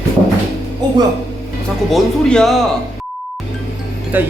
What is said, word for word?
어 뭐야? 자꾸 뭔 소리야? 일단